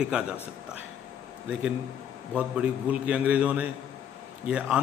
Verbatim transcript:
टिका जा सकता है। लेकिन बहुत बड़ी भूल की अंग्रेज़ों ने, यह